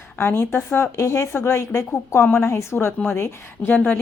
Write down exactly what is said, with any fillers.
आणि तसं हे सगळं इकडे खूप कॉमन आहे सुरतमध्ये. जनरली